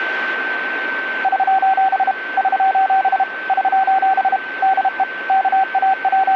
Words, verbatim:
(no speech)